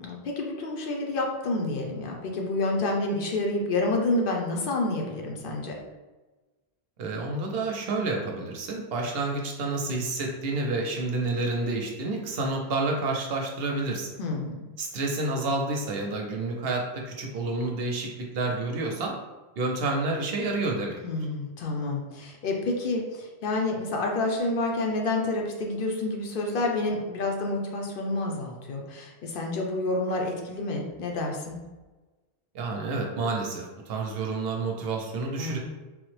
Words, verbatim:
Peki bütün bu şeyleri yaptım diyelim ya. Peki bu yöntemlerin işe yarayıp yaramadığını ben nasıl anlayabilirim sence? Eee, onda da şöyle yapabilirsin. Başlangıçta nasıl hissettiğini ve şimdi nelerin değiştiğini kısa notlarla karşılaştırabilirsin. Hımm. Stresin azaldıysa ya da günlük hayatta küçük olumlu değişiklikler görüyorsan yöntemler işe yarıyor demektir. Hımm, tamam. Eee, peki, yani, mesela arkadaşlarım varken "Neden terapiste gidiyorsun?" gibi sözler benim biraz da motivasyonumu azaltıyor. E, sence bu yorumlar etkili mi? Ne dersin? Yani evet, maalesef bu tarz yorumlar motivasyonu düşürür. Hımm.